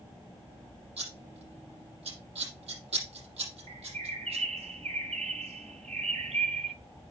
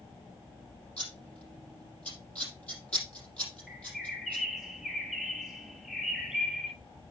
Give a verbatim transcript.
(no speech)